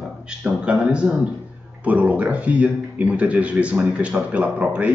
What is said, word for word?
estão canalizando por holografia e muitas das vezes manifestado pela própria